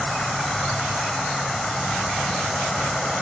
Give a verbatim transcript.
(no speech)